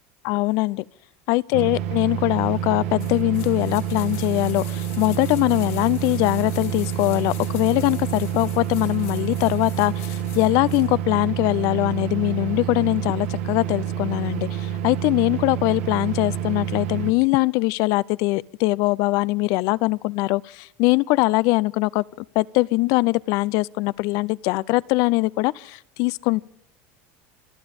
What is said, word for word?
అవునండి. అయితే నేను కూడా ఒక పెద్ద విందు ఎలా ప్లాన్ చేయాలో, మొదట మనం ఎలాంటి జాగ్రత్తలు తీసుకోవాలో, ఒకవేళ గనక సరిపోకపోతే మనం మళ్ళీ తరువాత ఎలాగ ఇంకో ప్లాన్‌కి వెళ్ళాలో అనేది మీ నుండి కూడా నేను చాలా చక్కగా తెలుసుకున్నానండి. అయితే నేను కూడా ఒకవేళ ప్లాన్ చేస్తున్నట్లయితే మీలాంటి విషయాలు అతిథి దేవోభవ అని మీరు ఎలాగనుకున్నారో, నేను కూడా అలాగే అనుకుని ఒక పెద్ద విందు అనేది ప్లాన్ చేసుకున్నప్పుడు ఇలాంటి జాగ్రత్తలనేది కూడా తీసుకుం